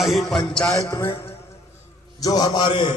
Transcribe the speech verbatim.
ही पंचायत में जो हमारे